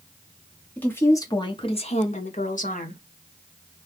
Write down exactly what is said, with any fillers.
The confused boy put his hand on the girl's arm.